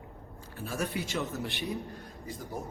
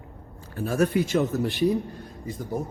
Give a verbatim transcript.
Another feature of the machine is the bolt